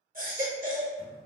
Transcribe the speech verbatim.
(no speech)